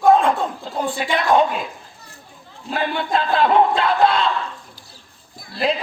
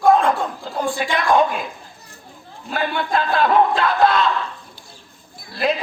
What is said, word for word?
कौन हो तुम? तो तुम उससे क्या कहोगे? मैं बताता हूँ दादा, लेकिन